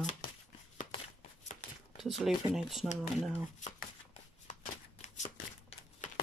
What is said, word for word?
Just leaving it snow right now.